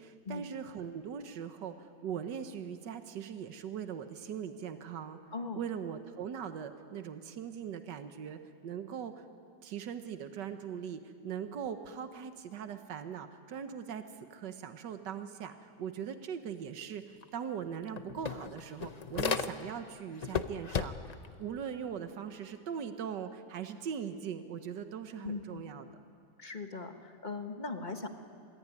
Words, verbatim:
但是很多时候，我练习瑜伽其实也是为了我的心理健康，为了哦。我头脑的那种清静的感觉，能够提升自己的专注力，能够抛开其他的烦恼，专注在此刻，享受当下。我觉得这个也是当我能量不够好的时候，我也想要去瑜伽垫上，无论用我的方式是动一动还是静一静，我觉得都是很重要的。是的，嗯，那我还想